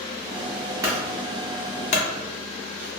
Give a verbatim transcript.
(no speech)